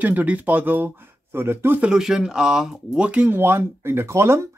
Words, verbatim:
to this puzzle. So the two solutions are working one in the column